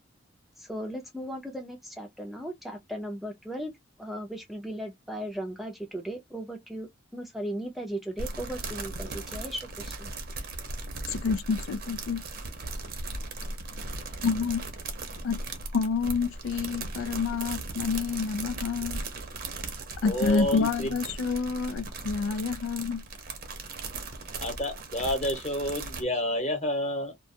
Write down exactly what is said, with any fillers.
So let's move on to the next chapter now, chapter number twelve, uh, which will be led by Rangaji today. Over to you. No, sorry, Neetaji today. Over to you, Neetaji. Jai Shri Krishna. Shri Krishna Sarvati. Om Shri Paramatmane Namaha. अथ द्वादशो अध्यायः अथ द्वादशोऽध्यायः